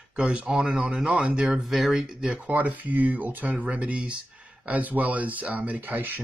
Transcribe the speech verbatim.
goes on and on and on. And there are very, there are quite a few alternative remedies as well as uh, medication